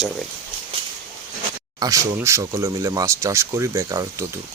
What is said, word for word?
যাবে। আসুন সকলে মিলে মাছ চাষ করি, বেকারত্ব দূর